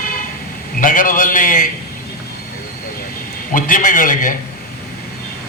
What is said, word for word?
ನಗರದಲ್ಲಿ ಉದ್ಯಮಿಗಳಿಗೆ